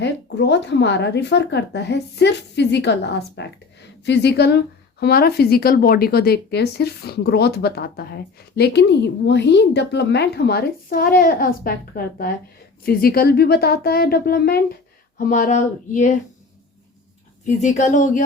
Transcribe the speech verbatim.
है ग्रोथ हमारा रिफर करता है सिर्फ फिजिकल एस्पेक्ट, फिजिकल हमारा फिजिकल बॉडी को देख के सिर्फ ग्रोथ बताता है, लेकिन वही डेवलपमेंट हमारे सारे एस्पेक्ट करता है। फिजिकल भी बताता है डेवलपमेंट, हमारा ये फिजिकल हो गया,